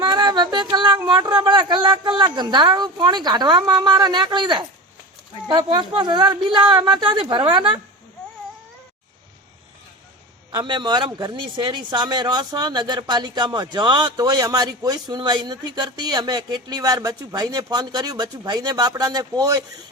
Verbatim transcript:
મારા બે બે કલાક મોટર બળે કલાક કલાક ગંધાળું પાણી કાઢવામાં અમારે નીકળી જાય પાંચ પાંચ હજાર બિલ આવે એમાં ત્યાંથી ભરવાના. અમે મોરમ ઘરની શેરી સામે રહો નગરપાલિકામાં જ તોય અમારી કોઈ સુનવાઈ નથી કરતી. અમે કેટલી વાર બચુભાઈને ફોન કર્યું, બચુભાઈને બાપડાને કોઈ